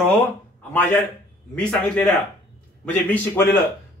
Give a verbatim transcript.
हो माझ्या मी सांगितलेल्या म्हणजे मी शिकवलेलं